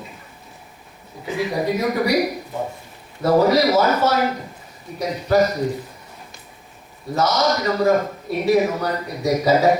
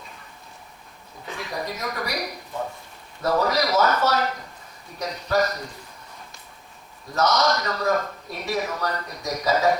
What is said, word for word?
It will be continue to be born. The only one point you can stress is large number of Indian women, if they conduct